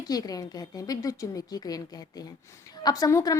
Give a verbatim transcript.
Crane कहते हैं, विद्युत चुम्बकीय क्रेन कहते हैं। अब समूह क्रम